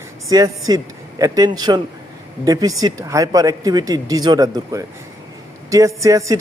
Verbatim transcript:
Chia seed attention deficit hyper activity disorder দূর করে। Chia seed